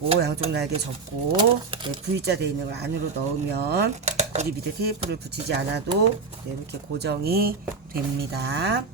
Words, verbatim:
양쪽 날개 접고 네, V자 되어 있는 걸 안으로 넣으면 굳이 밑에 테이프를 붙이지 않아도 네, 이렇게 고정이 됩니다.